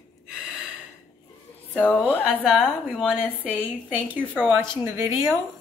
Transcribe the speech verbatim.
So, Aza, we want to say thank you for watching the video.